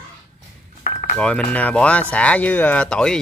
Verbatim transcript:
Rồi mình bỏ sả với tỏi